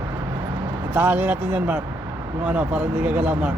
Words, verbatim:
Itali natin yan, Mark. Yung ano, para hindi gagalaw, Mark.